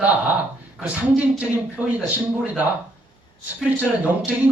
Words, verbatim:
그 상징적인 표현이다, 심볼이다. 스피리추얼은 영적인